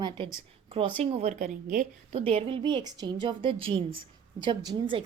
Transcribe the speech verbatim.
Methods crossing over करेंगे तो there will be exchange of the jeans. जब jeans